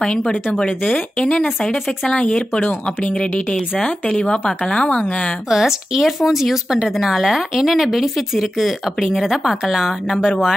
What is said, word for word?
பயன்படுத்தும் பொழுது என்னென்ன சைடு எஃபெக்ட்ஸ் எல்லாம் ஏற்படும் அப்படிங்கிற டீடைல்ஸை தெளிவா பார்க்கலாம் வாங்க. ஃபர்ஸ்ட், இயர்ஃபோன்ஸ் யூஸ் பண்றதுனால என்னென்ன பெனிஃபிட்ஸ் இருக்கு அப்படிங்கறத பார்க்கலாம். Number one,